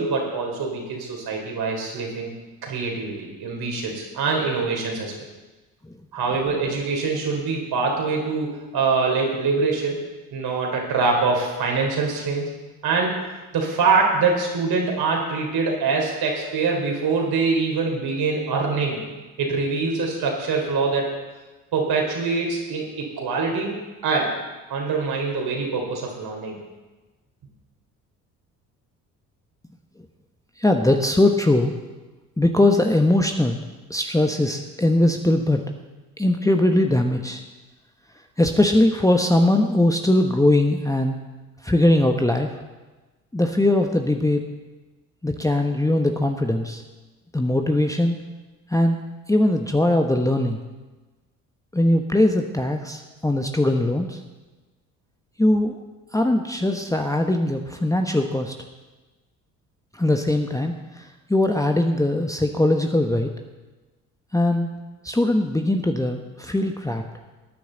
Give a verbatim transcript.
but also weakens society by stifling creativity, ambitions, and innovations as well. However, education should be pathway to uh, li- liberation, not a trap of financial strength. And the fact that students are treated as taxpayer before they even begin earning, it reveals a structure flaw that perpetuates inequality and undermine the very purpose of learning. Yeah, that's so true because the emotional stress is invisible but incredibly damaging, especially for someone who's still growing and figuring out life. The fear of the debate that can ruin the confidence, the motivation, and even the joy of the learning. When you place a tax on the student loans, you aren't just adding a financial cost. At the same time, you are adding the psychological weight, and students begin to the feel trapped